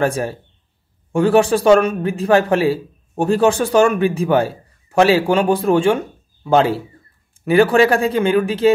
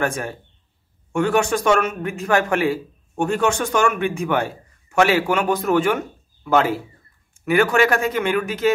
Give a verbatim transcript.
যায়। অভিকর্ষ ত্বরণ বৃদ্ধি পায় ফলে অভিকর্ষ ত্বরণ বৃদ্ধি পায় ফলে কোনো বস্তুর ওজন বাড়ে। নিরক্ষরেখা থেকে মেরুর দিকে